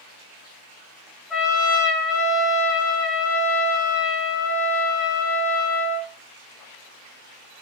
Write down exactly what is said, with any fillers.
(no speech)